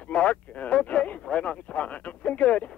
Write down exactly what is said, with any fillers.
Mark, and okay. uh, right on time. And good.